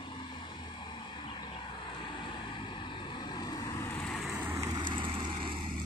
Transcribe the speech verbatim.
(no speech)